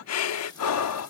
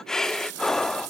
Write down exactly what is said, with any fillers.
(no speech)